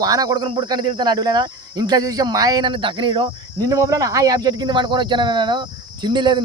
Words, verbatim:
వాన కొడుకుని పుడుకొని తిరుగుతాను అడవిలైనా ఇంట్లో చూసి మా అయినా దక్కనీడు నిన్ను మొబైల్ ఆ యాప్ చెట్టు కింద పడుకొని వచ్చాను నేను తిండి లేదు